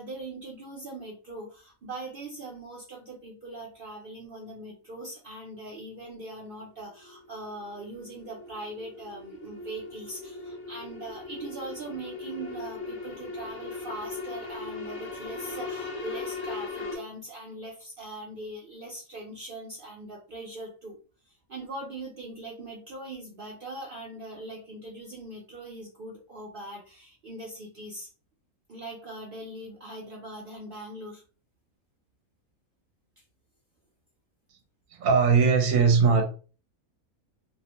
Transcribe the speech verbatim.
They've introduced the metro. By this, uh, most of the people are traveling on the metros, and uh, even they are not uh, uh, using the private um, vehicles. And uh, it is also making uh, people to travel faster and with less less traffic jams and less and uh, less tensions and uh, pressure too. And what do you think? Like metro is better, and uh, like introducing metro is good or bad in the cities like uh, Delhi, Hyderabad, and Bangalore? Uh, yes, yes, Mark.